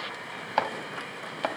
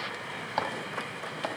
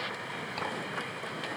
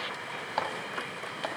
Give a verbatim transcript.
(no speech)